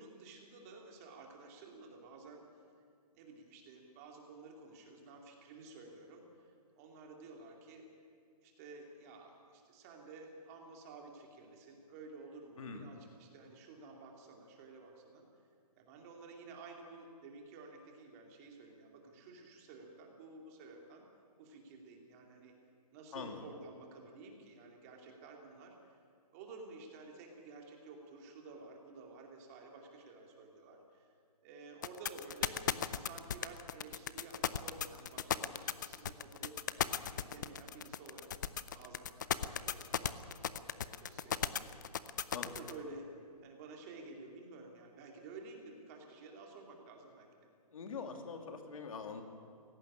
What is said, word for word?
Bunun dışında da mesela arkadaşlarımla da bazen ne bileyim işte bazı konuları konuşuyoruz. Ben fikrimi söylüyorum. Onlar da diyorlar ki işte ya işte sen de amma sabit fikirlisin. Öyle olur mu? Hımm. Birazcık işte hani şuradan baksana, şöyle baksana. Ya ben de onlara yine aynı bu deminki örnekteki gibi hani şeyi söyleyeyim. Ya bakın şu şu şu sebepten, bu bu sebepten bu fikirdeyim. Yani hani nasıl Anladım. oradan bakabileyim ki? Yani gerçekler bunlar. Olur mu işte hani tek bir gerçek yoktur. Şu da var, bu da var vesaire başka şeyler söylüyorlar. Eee, orada da böyle sankiler hani işte bir anda hani başka aslında kabul etmeyen, dinlemeyen birisi olarak ağzına o da Anladım. böyle hani bana şey geliyor bilmiyorum yani belki de öyleyimdir. Birkaç kişiye daha sormak lazım belki de. Yo, aslında o tarafta benim ya